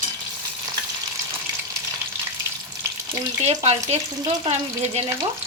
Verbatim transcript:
উল্টিয়ে পাল্টিয়ে সুন্দর করে আমি ভেজে নেব।